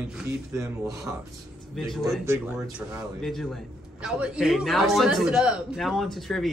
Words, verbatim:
and keep them locked. Vigilant. Big, big words for Allie. Vigilant. Okay, now on to, now on to trivia.